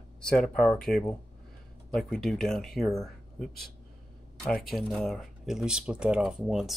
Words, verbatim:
S A T A power cable like we do down here, oops, I can uh, at least split that off once.